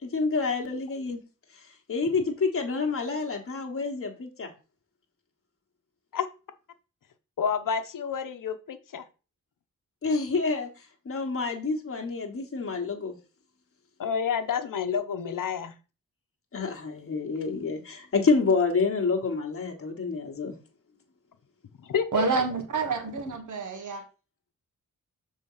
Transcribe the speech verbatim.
Itin kira lo liga yin. E yiki chi picture dona malala ta where's your picture? What about you? What is your picture? Yeah. No, my this one here, this is my logo. Oh yeah, that's my logo, Milaya. Ah, yeah, yeah, yeah. I can board in a logo Malaya to the near so. Well, I'm I'm doing up yeah.